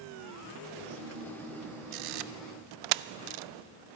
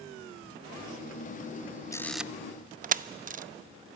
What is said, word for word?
(no speech)